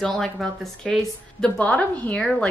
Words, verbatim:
don't like about this case. The bottom here, like